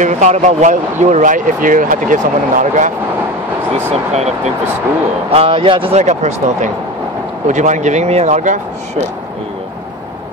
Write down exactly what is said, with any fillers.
Have you thought about what you would write if you had to give someone an autograph? Is this some kind of thing for school? Uh, yeah, just like a personal thing. Would you mind giving me an autograph? Sure. There you go.